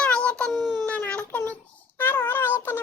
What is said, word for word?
വയ്യ തന്നെ നടക്കുന്നത്. ഞാൻ ഓരോ വയ്യ തന്നെ